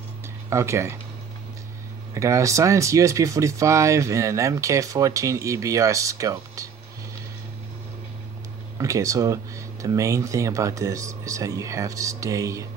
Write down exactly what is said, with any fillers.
Okay. I got a Science U S P forty-five and an M K fourteen E B R scoped. Okay, so the main thing about this is that you have to stay